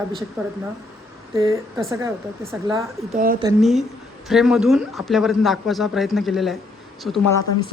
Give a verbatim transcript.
अभिषेक परत ना ते कसं काय होतं ते सगळा इथं त्यांनी फ्रेममधून आपल्यापर्यंत दाखवायचा प्रयत्न केलेला आहे. सो तुम्हाला आता मी